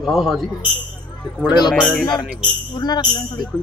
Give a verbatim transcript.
हाँ हाँ जी एक बड़े लंबा है पूर्ण रख लो थोड़ी।